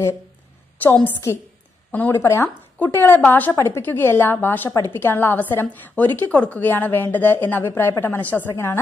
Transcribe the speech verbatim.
Chomsky. ഒന്നുകൂടി പറയാം, കുട്ടികളെ ഭാഷ പഠിപ്പിക്കുകയല്ല, ഭാഷ പഠിപ്പിക്കാനുള്ള അവസരം ഒരുക്കി കൊടുക്കുകയാണ് വേണ്ടത് എന്ന് അഭിപ്രായപ്പെട്ട മനഃശാസ്ത്രജ്ഞനാണ്